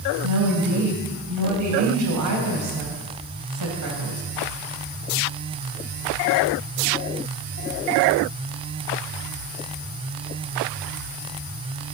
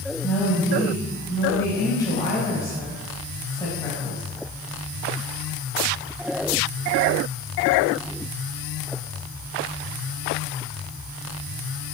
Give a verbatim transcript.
No indeed. No the angel either, sir, said Freckles.